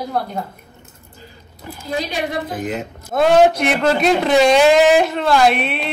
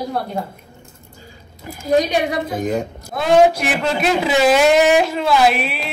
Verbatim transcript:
यही तेरे सब। ओ चीकू की ड्रेस भाई।